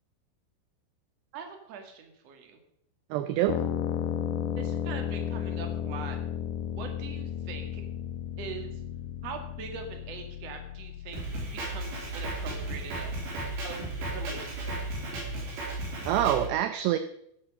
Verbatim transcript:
I have a question for you. Okie doke. This has kind of been coming up a lot. What do you think is how big of an age gap do you think becomes inappropriate in a, a relationship? Oh, actually,